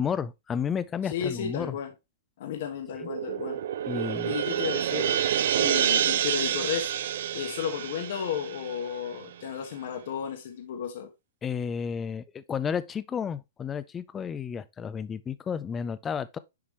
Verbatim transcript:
humor. A mí me cambia hasta Sí, el sí, tal humor. cual. A mí también, tal cual, tal cual. Y ¿Y qué te iba a decir? ¿Y pero y corres eh, solo por tu cuenta o, o te anotás en maratón, ese tipo de cosas? eh, cuando era chico, cuando era chico y hasta los veinte y pico, me anotaba todo.